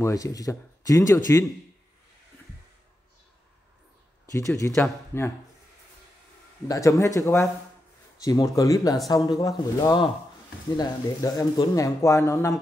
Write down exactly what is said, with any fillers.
mười triệu chín trăm, chín triệu chín, chín triệu chín trăm nha. Đã chấm hết chưa các bác? Chỉ một clip là xong thôi các bác không phải lo. Nên là để đợi em Tuấn ngày hôm qua nó năm